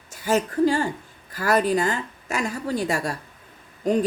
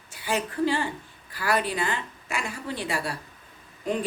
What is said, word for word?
잘 크면 가을이나 딴 화분에다가 옮겨